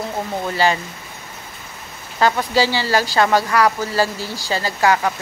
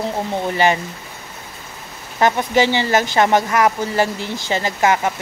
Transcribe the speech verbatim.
kung umuulan. Tapos ganyan lang siya, maghapon lang din siya nagkakape.